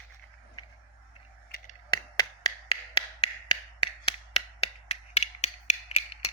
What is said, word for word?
(no speech)